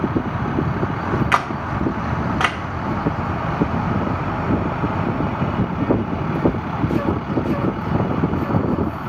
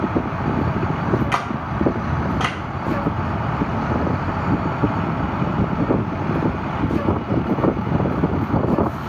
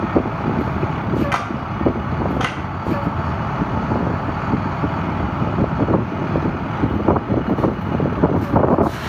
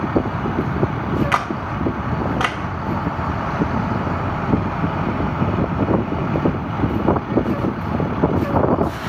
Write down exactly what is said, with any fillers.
(no speech)